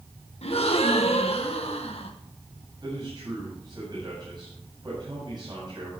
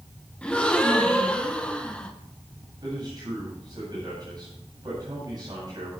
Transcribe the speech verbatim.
That is true, said the Duchess. But tell me, Sancho,